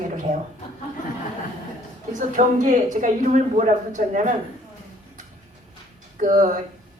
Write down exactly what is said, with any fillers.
를 해요. 그래서 경계 제가 이름을 뭐라고 붙였냐면 그